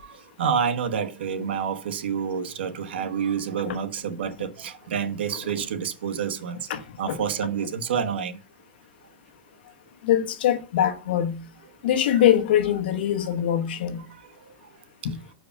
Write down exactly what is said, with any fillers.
Oh, I know that feeling. My office used uh, to have reusable mugs, uh, but uh, then they switched to disposals ones uh, for some reason. So annoying. Then step backward. They should be encouraging the reusable option.